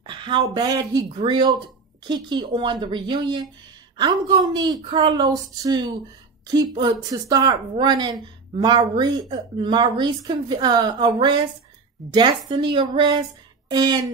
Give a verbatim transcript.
how bad he grilled Kiki on the reunion. I'm gonna need Carlos to keep uh, to start running Maurice uh, Maurice uh, arrest, Destiny arrest, and